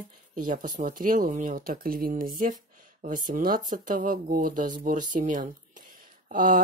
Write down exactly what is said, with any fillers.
И я посмотрела, у меня вот так львиный зев восемнадцатого года, сбор семян.